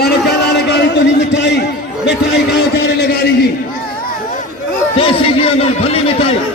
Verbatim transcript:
मिठाई मिठाई खाओ सारे लगा लीजिए देसी घी में भली मिठाई।